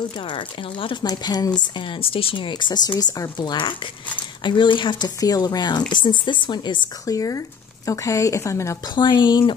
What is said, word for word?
dark, and a lot of my pens and stationery accessories are black. I really have to feel around. Since this one is clear, okay, if I'm in a plane